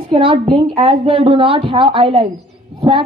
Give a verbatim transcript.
cannot blink as they do not have eyelids. Fact